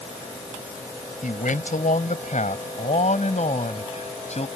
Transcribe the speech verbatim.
He went along the path on and on till